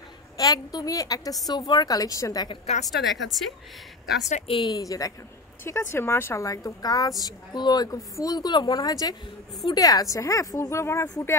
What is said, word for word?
একদমই একটা sober collection. দেখেন কাজটা দেখাচ্ছি, কাজটা এই যে দেখেন, ঠিক আছে মাশাআল্লাহ একদম কাজগুলো একদম ফুলগুলো মনে হয় যে ফুটে আছে, হ্যাঁ ফুলগুলো মনে হয় ফুটে